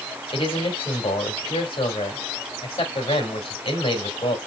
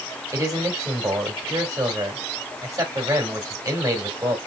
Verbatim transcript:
It is a mixing bowl of pure silver, except the rim, which is inlaid with gold.